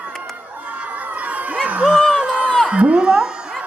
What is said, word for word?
Не було! Було?